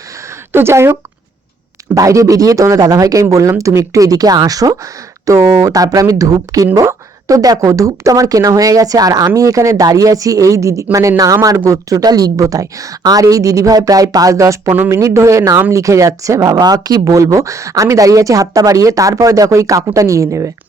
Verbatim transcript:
তো যাই হোক, বাইরে বেরিয়ে তোমার দাদাভাইকে আমি বললাম তুমি একটু এদিকে আসো, তো তারপর আমি ধূপ কিনবো। তো দেখো ধূপ তো আমার কেনা হয়ে গেছে, আর আমি এখানে দাঁড়িয়ে আছি এই দিদি মানে নাম আর গোত্রটা লিখবো তাই। আর এই দিদিভাই প্রায় পাঁচ দশ পনেরো মিনিট ধরে নাম লিখে যাচ্ছে, বাবা কি বলবো। আমি দাঁড়িয়ে আছি হাতটা বাড়িয়ে, তারপরে দেখো এই কাকুটা নিয়ে নেবে।